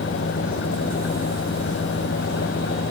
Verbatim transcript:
(no speech)